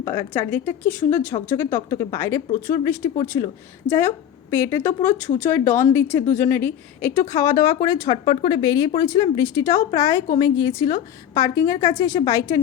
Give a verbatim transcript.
চারিদিকটা কি সুন্দর ঝকঝকে তকটকে, বাইরে প্রচুর বৃষ্টি পড়ছিল। যাই হোক, পেটে তো পুরো ছুঁচোয় ডন দিচ্ছে দুজনেরই। একটু খাওয়া দাওয়া করে ঝটপট করে বেরিয়ে পড়েছিলাম, বৃষ্টিটাও প্রায় কমে গিয়েছিল। পার্কিংয়ের কাছে এসে বাইকটা